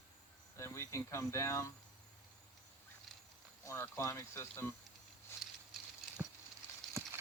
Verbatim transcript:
then we can come down on our climbing system